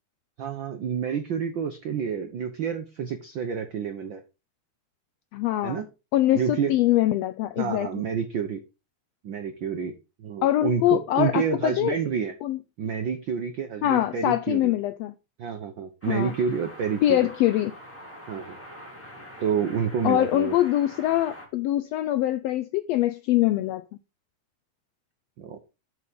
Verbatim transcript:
हाँ हाँ, Marie Curie को उसके लिए न्यूक्लियर फिजिक्स वगैरह के लिए मिला है है ना? हाँ, न्यूक्लियर। उन्नीस सौ तीन में मिला था, हाँ हाँ, exactly. Marie Curie. Marie Curie. हम्म, और उनको, उनको और उनके आपको पता है, हस्बैंड भी हैं। उन मैरी क्यूरी के हस्बैंड हाँ, पेरी साथ ही में क्यूरी। मिला था। हाँ हाँ हाँ, मैरी हाँ, क्यूरी और पेरी पियर क्यूरी। क्यूरी। हाँ हाँ, तो उनको मिला और था वो। उनको दूसरा दूसरा नोबेल प्राइज भी केमिस्ट्री में मिला था।